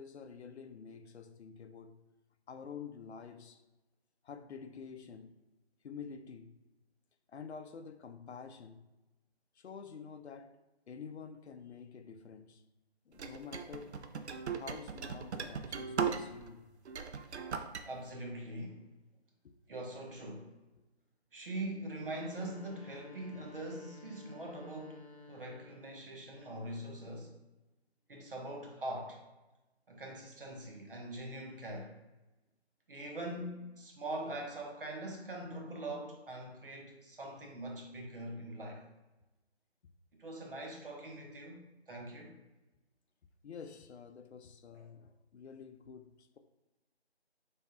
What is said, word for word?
Teresa really makes us think about our own lives, her dedication, humility, and also the compassion shows you know that anyone can make a difference, no matter how small the actions may seem. Absolutely, you are so true. She reminds us that helping others is not about recognition or resources, it's about heart, consistency, and genuine care. Even small acts of kindness can ripple out and create something much bigger in life. It was a nice talking with you. Thank you. Yes, uh, that was uh, really good.